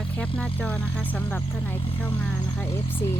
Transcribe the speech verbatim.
แคปหน้าจอนะคะสำหรับท่านไหนที่เข้ามานะคะ เอฟ ซี